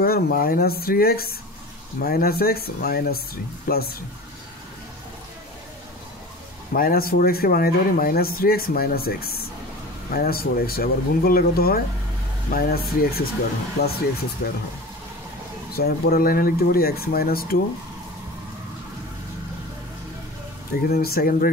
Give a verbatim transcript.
minus three x minus x minus three plus three minus four x के भाঙাইতে পারি minus three x minus x minus four x আবার গুণ করলে কত হয় minus three x square plus three x square হয় so আমি পরের লাইনে লিখতে পারি x minus two এখানে আমি সেকেন্ড